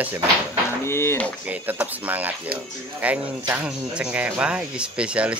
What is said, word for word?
Ya, Amin. Oke, tetap semangat ya. Kencang cengkeh wae iki spesialis